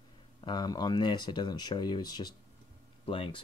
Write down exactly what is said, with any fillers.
Um, on this, it doesn't show you, it's just blank. So